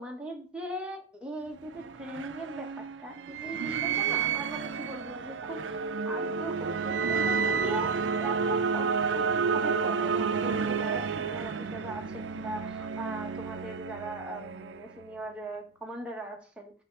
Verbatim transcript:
আমাদের যে এই যে যে ট্রেনিং এর ব্যাপারটা, এই এই বিষয়টা না আমার মানে কি বলবো যে খুব আগ্রহ, এবং হচ্ছে গিয়ে এত কনস্ট্রাকটিভ ভাবে চলে আমাদের যারা সিনিয়র অফিসাররা আছেন বা আহ, তোমাদের যারা সিনিয়র কমান্ডাররা আছেন,